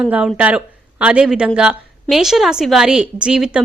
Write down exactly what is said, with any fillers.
ఉంటారు. అదేవిధంగా మేషరాశి వారి జీవితం